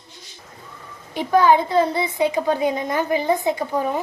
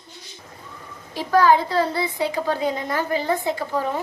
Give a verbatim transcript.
இப்போ அடுத்து வந்து சேர்க்க போகிறது என்னென்னா வெல்லம் சேர்க்க போகிறோம்.